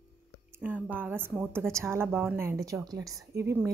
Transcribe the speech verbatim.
బాగా స్మూత్గా చాలా బాగున్నాయండి చాక్లెట్స్. ఇవి